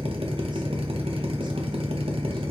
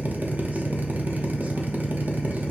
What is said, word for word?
(no speech)